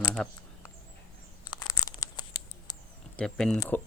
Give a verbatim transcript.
นะครับจะเป็น